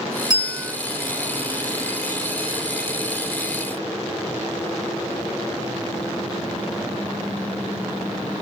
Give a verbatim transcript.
(no speech)